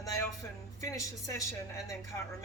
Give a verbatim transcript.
and they often finish the session and then can't remember